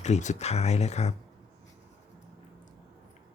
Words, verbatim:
กลีบสุดท้ายแล้วครับ